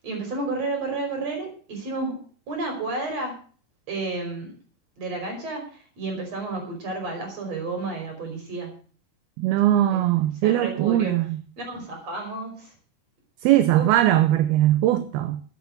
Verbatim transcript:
Y empezamos a correr, a correr, a correr. Hicimos una cuadra eh, de la cancha y empezamos a escuchar balazos de goma de la policía. No, qué locura. No, zafamos. Sí, zafaron, porque justo.